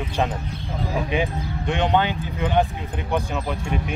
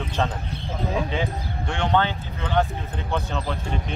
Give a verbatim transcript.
channel. Okay? Do you mind if you will ask you three questions about Philippines?